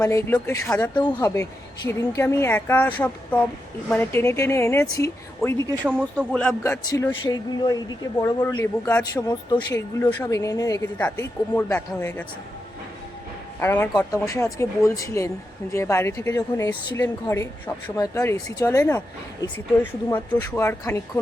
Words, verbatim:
মানে এগুলোকে সাজাতেও হবে। সেদিনকে আমি একা সব টব মানে টেনে টেনে এনেছি, ওইদিকে সমস্ত গোলাপ গাছ ছিল সেইগুলো, এইদিকে বড় বড় লেবু গাছ সমস্ত সেইগুলো সব এনে এনে রেখেছি, তাতেই কোমর ব্যথা হয়ে গেছে। আর আমার কর্তামশাই আজকে বলছিলেন যে বাইরে থেকে যখন এসছিলেন ঘরে, সবসময় তো আর এসি চলে না, এসি তো শুধুমাত্র শোয়ার খানিকক্ষণ